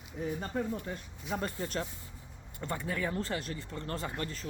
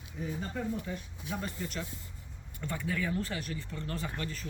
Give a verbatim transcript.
Na pewno też zabezpieczę Wagnerianusza, jeżeli w prognozach będzie się